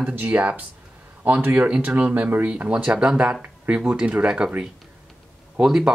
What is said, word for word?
the G apps onto your internal memory, and once you have done that, reboot into recovery. Hold the power